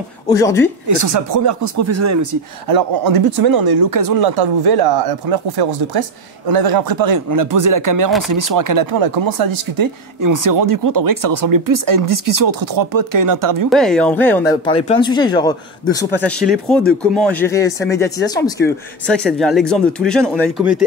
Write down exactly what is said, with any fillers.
aujourd'hui. Et sur sa première course professionnelle aussi. Alors en, en début de semaine, on a eu l'occasion de l'interviewer à, à la première conférence de presse. On n'avait rien préparé. On a posé la caméra, on s'est mis sur un canapé, on a commencé à discuter et on s'est rendu compte en vrai que ça ressemblait plus à une discussion entre trois potes qu'à une interview. Ouais, et en vrai, on a parlé plein de sujets, genre de son passage chez les pros, de comment gérer sa médiatisation, parce que c'est vrai que ça devient l'exemple de tous les jeunes. On a une communauté